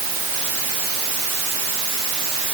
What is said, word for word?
(no speech)